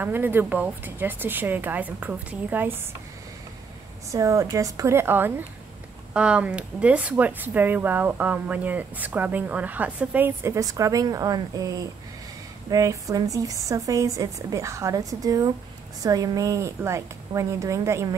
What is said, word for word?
I'm gonna do both to, just to show you guys and prove to you guys. So just put it on. Um, this works very well um, when you're scrubbing on a hot surface. If you're scrubbing on a very flimsy surface, it's a bit harder to do. So you may, like, when you're doing that, you may